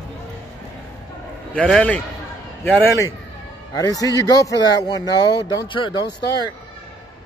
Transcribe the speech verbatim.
Yareli, Yareli, I didn't see you go for that one. No, don't try, don't start.